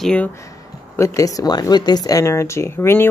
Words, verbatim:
you with this one, with this energy. Renew